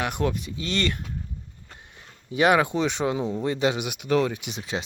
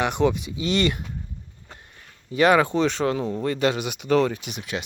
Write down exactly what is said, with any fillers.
Хлопці, і я рахую, що ну, ви навіть за сто доларів ці запчасті